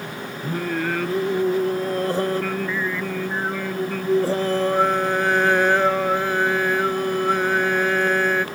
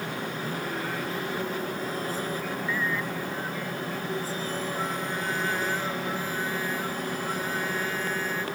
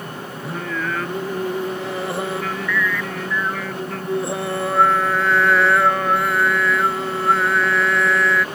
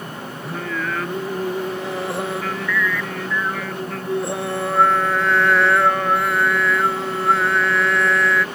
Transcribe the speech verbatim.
(no speech)